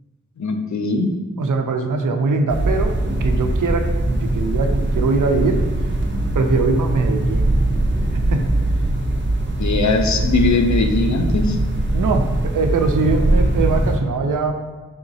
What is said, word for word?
Ok. O sea, me parece una ciudad muy linda, pero que yo quiera, que, que diga que quiero ir a vivir, prefiero irme a Medellín. ¿Y has vivido en Medellín antes? No, eh, pero sí me he vacacionado allá